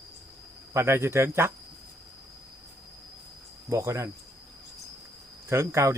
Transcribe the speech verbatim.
ปันใดจะถึงจักบอกกันนั่นถึงเก่า